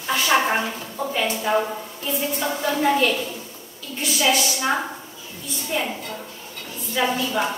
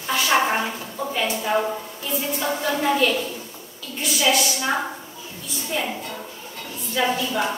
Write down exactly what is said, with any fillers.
A szatan opętał, jest więc odtąd na wieki i grzeszna, i święta, i zdradliwa.